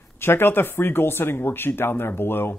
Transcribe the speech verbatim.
Check out the free goal setting worksheet down there below.